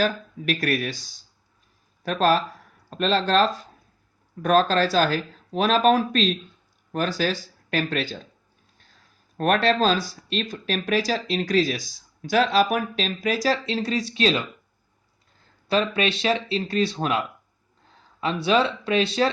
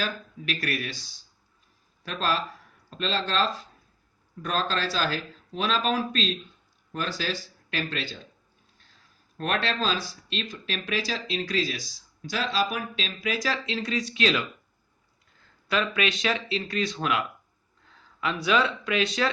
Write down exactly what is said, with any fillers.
Decreases. तर पहा आपल्याला ग्राफ ड्रॉ करायचा आहे one upon P versus temperature. What happens if temperature increases. जर आपण टेम्परेचर इन्क्रीज केलं तर प्रेशर इन्क्रीज होणार आणि जर प्रेशर